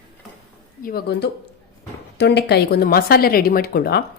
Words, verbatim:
ಇವಾಗೊಂದು ತೊಂಡೆಕಾಯಿಗೊಂದು ಮಸಾಲೆ ರೆಡಿ ಮಾಡಿಕೊಳ್ಳುವ.